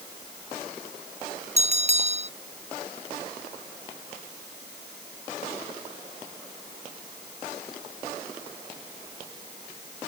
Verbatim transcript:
(no speech)